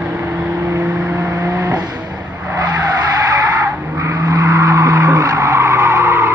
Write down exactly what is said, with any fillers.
(no speech)